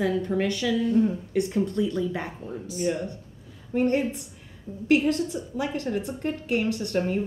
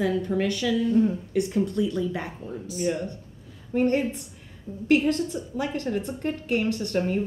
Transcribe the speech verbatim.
and permission mm-hmm. is completely backwards. Yes. I mean, it's, because it's, like I said, it's a good game system. You